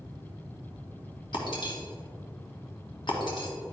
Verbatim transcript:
(no speech)